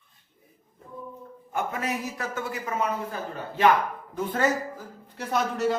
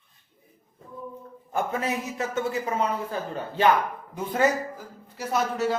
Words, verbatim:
अपने ही तत्व के परमाणु के साथ जुड़ा या दूसरे के साथ जुड़ेगा।